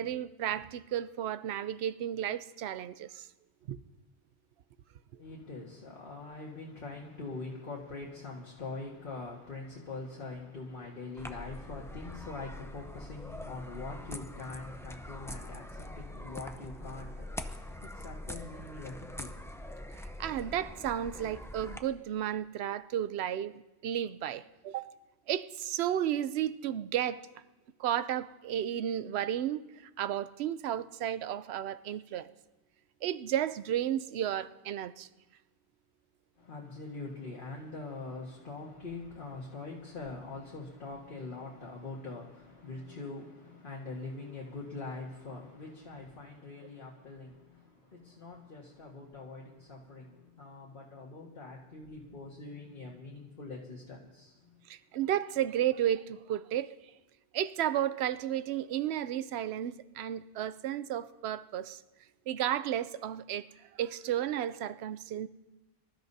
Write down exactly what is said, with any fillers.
very practical for navigating life's challenges. It is. Uh, I've been trying to incorporate some Stoic uh, principles uh, into my daily life. Uh, things like focusing on what you can control and accepting what you can't. It's surprisingly effective. Ah, that sounds like a good mantra to live, live by. It's so easy to get caught up in worrying about things outside of our influence. It just drains your energy. Absolutely, and the Stoic, uh, Stoics uh, also talk a lot about uh, virtue and uh, living a good life, uh, which I find really appealing. It's not just about avoiding suffering, uh, but about actively pursuing a meaningful existence. That's a great way to put it. It's about cultivating inner resilience and a sense of purpose, regardless of its external circumstance.